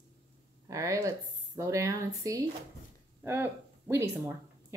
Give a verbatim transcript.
All right, let's slow down and see. Oh, we need some more.